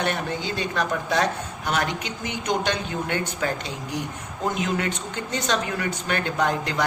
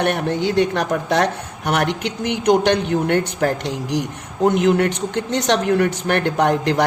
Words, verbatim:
पहले हमें ये देखना पड़ता है हमारी कितनी टोटल यूनिट्स बैठेंगी, उन यूनिट्स को कितनी सब यूनिट्स में डिवाइड डिवाइड